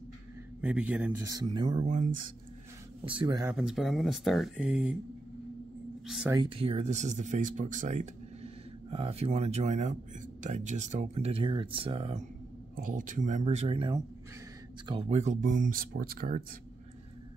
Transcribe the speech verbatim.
maybe get into some newer ones. We'll see what happens, but I'm going to start a site here. This is the Facebook site. Uh, if you want to join up, I just opened it here. It's uh, a whole two members right now. It's called Wiggle Boom Sports Cards.